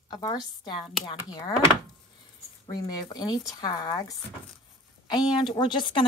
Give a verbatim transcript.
of our stem down here. Remove any tags. And we're just going